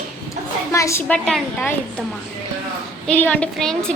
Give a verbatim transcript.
మసి బట్ట అంట ఇద్దామా. ఇదిగోండి ఫ్రెండ్స్,